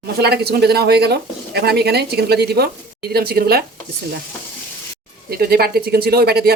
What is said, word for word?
মশলাটা কিছুক্ষণ ভেজে নেওয়া হয়ে গেল। এখন আমি এখানে চিকেনগুলো দিয়ে দিব। দিয়ে দিলাম চিকেনগুলো। বিসমিল্লাহ। এই তো যে বাটিতে চিকেন ছিল ওই বাটিতে দিয়ে